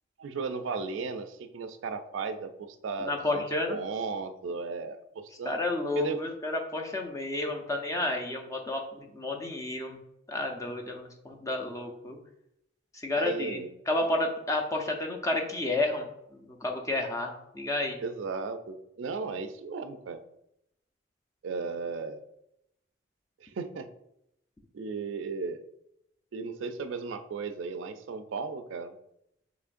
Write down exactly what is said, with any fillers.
jogando valendo, assim, que nem os caras fazem, apostar Na duzentos apostando. conto, é, Os apostando. caras é Porque louco, daí, os caras apostam mesmo, não tá nem aí. Eu boto lá mó dinheiro. Tá doido, é um esporte da louco. Se garantir. aí, Acaba pode apostar até no cara que erra, no cabo que errar. Diga aí. exato. Não, é isso mesmo, cara. E, e não sei se é a mesma coisa aí lá em São Paulo, cara.